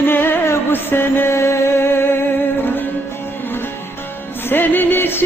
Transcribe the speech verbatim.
Ne bu sene senin için